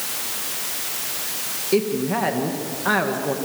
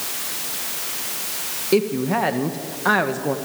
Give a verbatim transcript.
If you hadn't, I was going